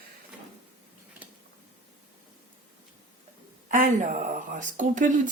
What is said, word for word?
Alors, ce qu'on peut nous dire